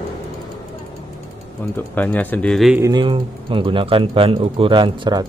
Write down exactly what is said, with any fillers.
Untuk bannya sendiri ini menggunakan ban ukuran seratus